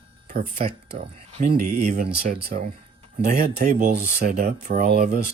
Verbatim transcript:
Perfecto. Mindy even said so. They had tables set up for all of us